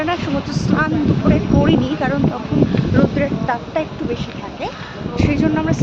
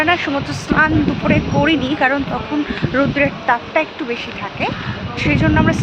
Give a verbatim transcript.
না সমুদ্র স্নান দুপুরে করিনি, কারণ তখন রৌদ্রের তাপটা একটু বেশি থাকে, সেই জন্য আমরা